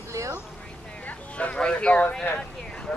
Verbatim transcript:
Blue? That's right here.